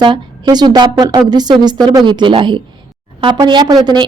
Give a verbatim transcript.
हे सुद्धा आपण अगदी सविस्तर बघितलेलं आहे. आपण या पद्धतीने